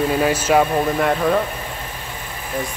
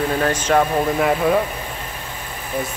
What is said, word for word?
Doing a nice job holding that hood up. As